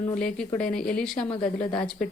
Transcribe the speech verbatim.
నువ్వు లేఖికుడైన ఎలీషామ గదిలో దాచిపెట్టి